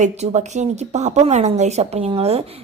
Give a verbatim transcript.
വെച്ചു. പക്ഷെ എനിക്ക് പാപ്പം വേണം ഗൈസ്. അപ്പം ഞങ്ങൾ